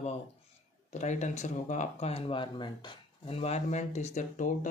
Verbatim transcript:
दबाओ। तो right answer होगा आपका environment. Environment is the total